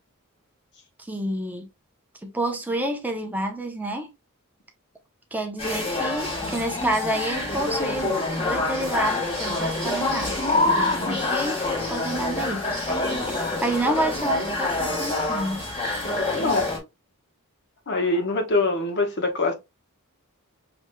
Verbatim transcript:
que, que possui as derivadas, né? Quer dizer que, que nesse caso aí ele possui dois derivados que eu posso calcular. Fiquem coordenado aí. Mas não vai ser assim. Aí não vai ter, não vai ser da classe